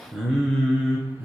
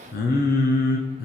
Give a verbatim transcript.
Mm.